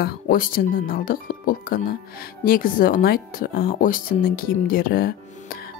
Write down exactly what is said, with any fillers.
Остиннен алдық футболканы. Негізі ұнайды Остиннің киімдері,